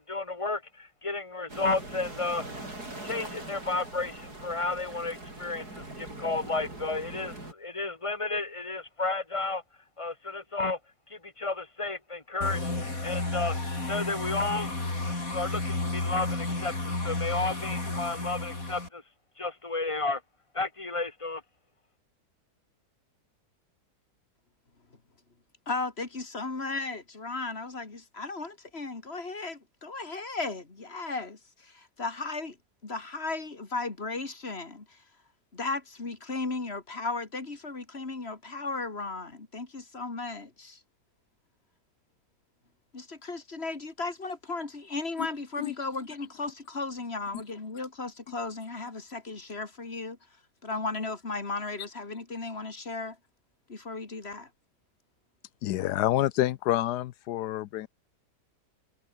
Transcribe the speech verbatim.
doing the work, getting results, and uh, changing their vibration for how they want to experience this gift called life. Uh, it is it is limited, it is fragile, uh, so let's all keep each other safe, encouraged, and uh, know that we all are looking to be love and acceptance. So may all beings find love and acceptance just the way they are. Back to you, Lady Storm. Oh, thank you so much, Ron. I was like, I don't want it to end. Go ahead. Go ahead. Yes. The high, the high vibration. That's reclaiming your power. Thank you for reclaiming your power, Ron. Thank you so much. Mister Christian A, do you guys want to pour into anyone before we go? We're getting close to closing, y'all. We're getting real close to closing. I have a second share for you, but I want to know if my moderators have anything they want to share before we do that. Yeah, I want to thank Ron for bringing